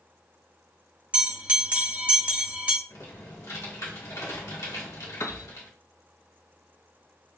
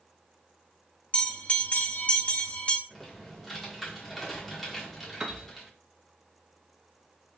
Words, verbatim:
(no speech)